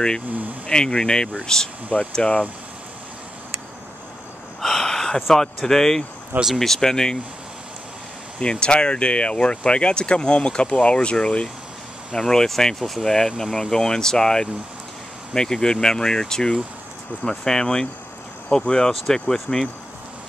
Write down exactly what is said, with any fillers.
very angry neighbors, but uh, I thought today I was going to be spending the entire day at work, but I got to come home a couple hours early, and I'm really thankful for that. And I'm going to go inside and make a good memory or two with my family. Hopefully they'll stick with me.